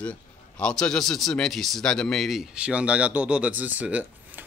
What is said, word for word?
好，这就是自媒体时代的魅力，希望大家多多的支持。